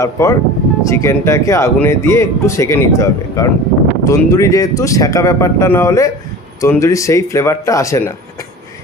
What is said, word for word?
তারপর চিকেনটাকে আগুনে দিয়ে একটু সেঁকে নিতে হবে, কারণ তন্দুরি যেহেতু সেঁকা ব্যাপারটা না হলে তন্দুরি সেই ফ্লেভারটা আসে না।